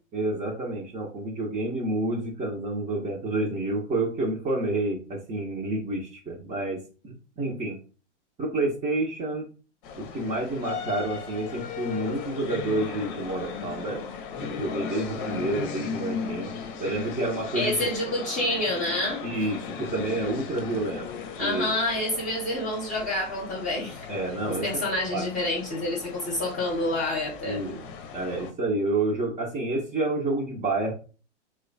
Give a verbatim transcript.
Exatamente, não, com videogame e música nos anos noventa, dois mil, foi o que eu me formei, assim, em linguística. Mas, enfim, pro PlayStation, os que mais me marcaram, assim, eu sempre fui muito jogador de, de Mortal Kombat. Joguei desde o primeiro, desde o molequinho. Eu lembro que era uma coisa... Esse é de lutinho, né? Isso, que também é ultra violento. Aham, uhum, esse meus irmãos jogavam também. É, não, os personagens é diferentes, eles ficam se socando lá e até... É, isso aí. Eu, assim, esse já é um jogo de bairro.